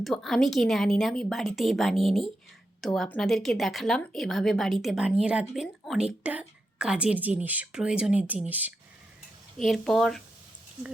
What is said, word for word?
তো আমি কিনে আনি না, আমি বাড়িতেই বানিয়ে নিই। তো আপনাদেরকে দেখালাম এভাবে বাড়িতে বানিয়ে রাখবেন, অনেকটা কাজের জিনিস, প্রয়োজনের জিনিস। এরপর